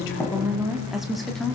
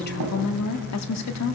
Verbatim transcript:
Ask Miz Katona.